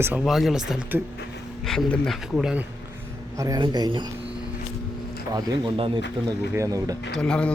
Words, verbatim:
സൗഭാഗ്യമുള്ള സ്ഥലത്ത് അൽഹംദുലില്ലാഹ് കൂടാനും അറിയാനും കഴിഞ്ഞു. ആദ്യം കൊണ്ടുവന്നിട്ടുള്ള ഗുഹയാണ് ഇവിടെ.